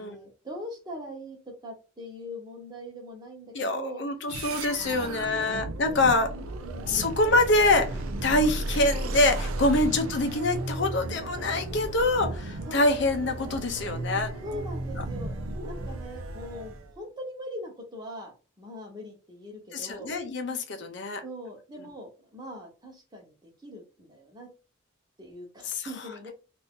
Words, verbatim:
どうしたらいいとかっていう問題でもないんだいや、けど、ほんとそうですよね。なんか、そこまで大変で、ごめんちょっとできないってほどでもないけど、大変なことですよね。そうなんですあ、よ。なんかね、もうほんとに無理なことは、まあ、無理って言えるけど、ですよね、言えますけどね。そう、でうん。も、まあ、確かにできるんだよなっていうか、そうで本当にね。